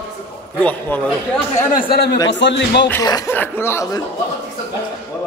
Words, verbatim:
روح والله روح يا اخي انا زلمه بصلي موقف روح